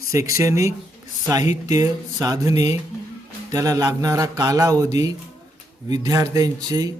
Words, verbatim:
शैक्षणिक साहित्य साधने, त्याला लागणारा कालावधी, विद्यार्थ्यांची